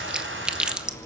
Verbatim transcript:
(no speech)